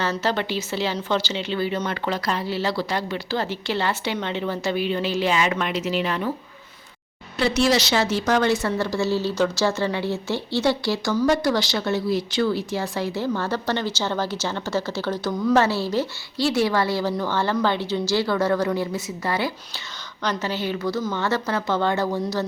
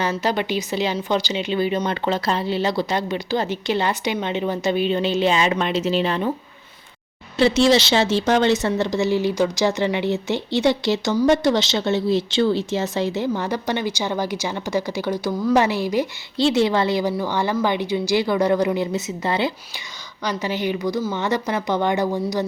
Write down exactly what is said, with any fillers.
ಅಂತ. ಬಟ್ ಈ ಸಲ ಅನ್ಫಾರ್ಚುನೇಟ್ಲಿ ವಿಡಿಯೋ ಮಾಡ್ಕೊಳಕ್ಕಾಗಲಿಲ್ಲ, ಗೊತ್ತಾಗ್ಬಿಡ್ತು. ಅದಕ್ಕೆ ಲಾಸ್ಟ್ ಟೈಮ್ ಮಾಡಿರುವಂಥ ವಿಡಿಯೋನೇ ಇಲ್ಲಿ ಆ್ಯಡ್ ಮಾಡಿದ್ದೀನಿ ನಾನು. ಪ್ರತಿ ವರ್ಷ ದೀಪಾವಳಿ ಸಂದರ್ಭದಲ್ಲಿ ಇಲ್ಲಿ ದೊಡ್ಡ ಜಾತ್ರೆ ನಡೆಯುತ್ತೆ. ಇದಕ್ಕೆ ತೊಂಬತ್ತು ವರ್ಷಗಳಿಗೂ ಹೆಚ್ಚು ಇತಿಹಾಸ ಇದೆ. ಮಾದಪ್ಪನ ವಿಚಾರವಾಗಿ ಜಾನಪದ ಕಥೆಗಳು ತುಂಬಾ ಇವೆ. ಈ ದೇವಾಲಯವನ್ನು ಆಲಂಬಾಡಿ ಜುಂಜೇಗೌಡರವರು ನಿರ್ಮಿಸಿದ್ದಾರೆ ಅಂತಲೇ ಹೇಳ್ಬೋದು. ಮಾದಪ್ಪನ ಪವಾಡ ಒಂದೊಂದು